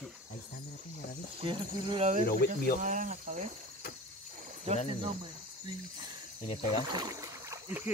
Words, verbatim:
Ahí está, mira, mira, David. Pero vio. ¿Tiene pegaste? Es que